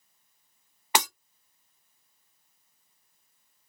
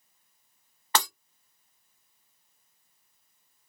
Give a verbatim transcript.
(no speech)